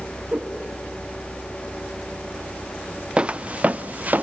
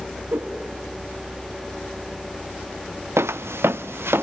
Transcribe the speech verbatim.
(no speech)